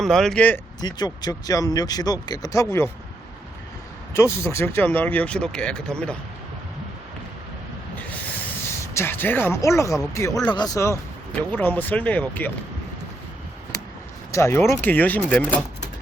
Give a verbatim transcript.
날개 뒤쪽 적재함 역시도 깨끗하고요. 조수석 적재함 날개 역시도 깨끗합니다. 자, 제가 한번 올라가 볼게요. 올라가서 요거를 한번 설명해 볼게요. 자, 요렇게 여시면 됩니다.